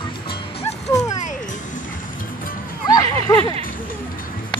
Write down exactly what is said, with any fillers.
Good boy.